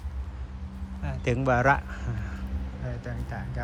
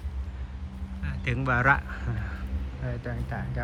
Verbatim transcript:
ถึงวาระอะไรต่างๆครับ